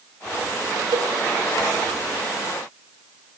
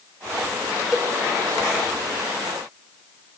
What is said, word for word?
(no speech)